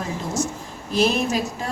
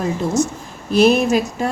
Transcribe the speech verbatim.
equal to a vector